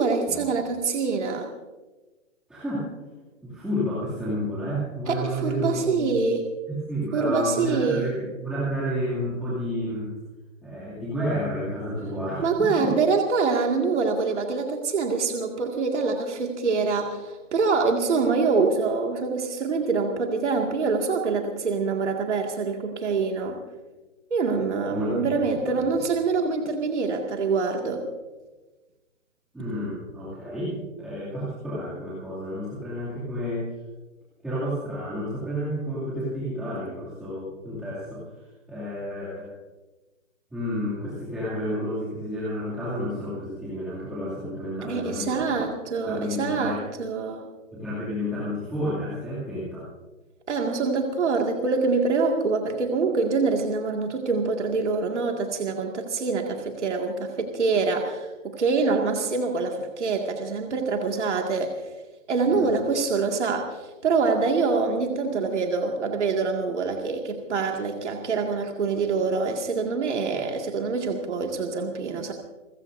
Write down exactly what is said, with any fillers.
Sara la tazzina. Furba questa nuvola, eh? Eh, Voleva fare... furba sì. Eh sì, Furba però poteva sì. creare, voleva creare un po' di, eh, di guerra in casa Ma tua. guarda, in realtà la, la nuvola voleva che la tazzina desse un'opportunità alla caffettiera. Però, insomma, io uso, uso questi strumenti da un po' di tempo. Io lo so che la tazzina è innamorata persa del cucchiaino. Io non, Mm, veramente, non, non so nemmeno come intervenire a tal riguardo. mm, ok, è particolare come cosa, non saprei neanche come... Che roba strana, non saprei neanche come poterti aiutare in questo contesto. Eh, mm, questi creami nebulosi che si generano in casa non sono positivi neanche per la salute mentale, Eh, secondo me. esatto, Potrebbe diventare, esatto. potrebbe diventare un tifone, eh, stai attenta. Eh, ma sono d'accordo, è quello che mi preoccupa, perché comunque in genere si innamorano tutti un po' tra di loro, no? Tazzina con tazzina, caffettiera con caffettiera, cucchiaino al massimo con la forchetta, cioè sempre traposate. E la nuvola questo lo sa, però guarda, io ogni tanto la vedo, la vedo la nuvola che, che parla e chiacchiera con alcuni di loro e secondo me, secondo me c'è un po' il suo zampino, sa?